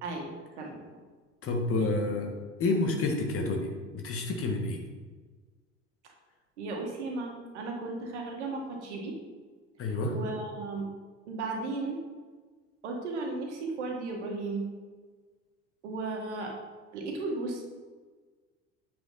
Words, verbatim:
أيوه كمل. طب آه، ايه مشكلتك يا دنيا؟ بتشتكي من ايه؟ يا أسامة، أنا كنت خارجة مع خطيبي، ايوه. وبعدين قلت له أنا نفسي في ورد يا إبراهيم، ولقيته بيبص